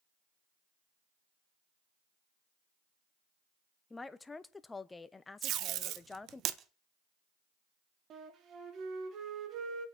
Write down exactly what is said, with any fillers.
He might return to the toll gate and ascertain whether Jonathan...